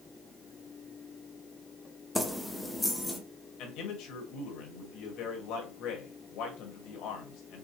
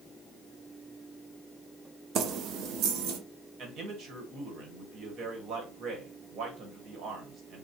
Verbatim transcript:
An immature Ulleran would be a very light gray, white under the arms, and